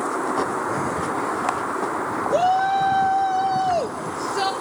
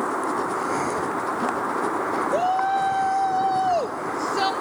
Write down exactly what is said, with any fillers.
(no speech)